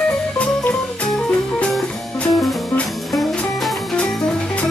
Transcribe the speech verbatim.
(no speech)